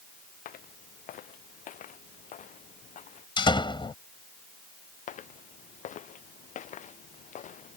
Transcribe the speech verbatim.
(no speech)